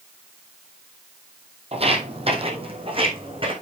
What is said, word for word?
(no speech)